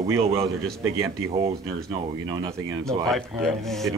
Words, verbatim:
Wheel wells are just big empty holes and there's no, you know, nothing in them. No so pipe I, or anything.